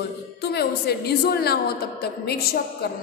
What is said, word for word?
तुम्हें उसे डिज़ोल्व ना हो तब तक मिक्स अप करना।